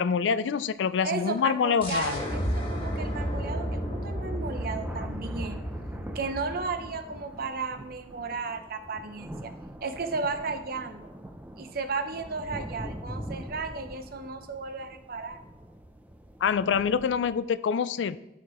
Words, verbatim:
marmoleado, yo no sé qué es lo que le hacen, Eso, un marmoleo raro. marmoleado, eso, porque el marmoleado, el punto del marmoleado también, que no lo haría como para mejorar la apariencia, es que se va rayando y se va viendo rayado, y cuando se raya y eso no se vuelve a reparar. Ah, no, pero a mí lo que no me gusta es cómo se